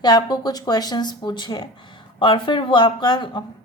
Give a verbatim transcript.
या आपको कुछ क्वेश्चंस पूछे और फिर वो आपका